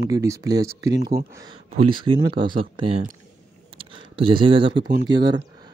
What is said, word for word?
की display screen को full screen में कर सकते हैं। तो जैसे गाइस आपके फ़ोन की अगर